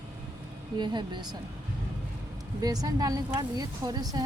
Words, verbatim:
ये है बेसन। बेसन डालने के बाद ये थोड़े से